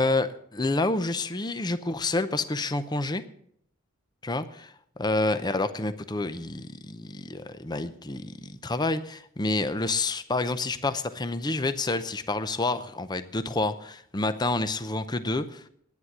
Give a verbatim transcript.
Euh, là où je suis, je cours seul parce que je suis en congé, tu vois. Euh, et alors que mes potos, ils, ils, bah, ils- ils travaillent. Mais le, s- par exemple, si je pars cet après-midi, je vais être seul. Si je pars le soir, on va être deux, trois. Le matin, on est souvent que deux.